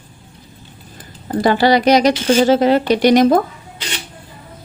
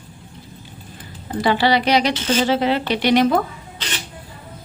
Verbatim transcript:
ডাঁটাটাকে আগে ছোটো ছোটো করে কেটে নেব।